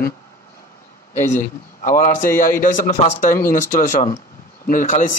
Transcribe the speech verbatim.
এই যে আবার আসছে, এটা হচ্ছে আপনার ফার্স্ট টাইম ইনস্টলেশন। আপনি খালি